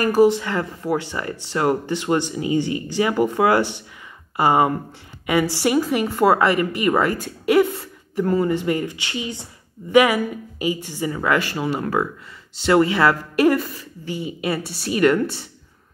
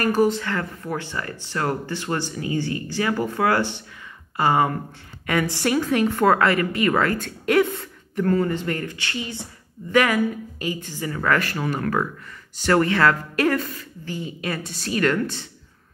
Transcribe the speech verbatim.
Triangles have four sides, so this was an easy example for us. Um, and same thing for item B, right? If the moon is made of cheese, then eight is an irrational number. So we have if the antecedent